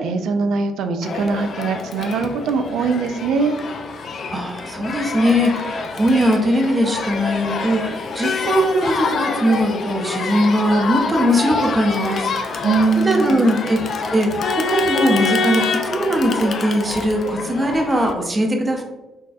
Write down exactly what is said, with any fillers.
映像の内容と身近な発見がつながることも多いんですね。ああ、そうですね。本やテレビで知った内容と実際の美術がつながると自然がもっと面白く感じます。うー普段のん。発見って他にも身近な生き物について知るコツがあれば教えてください。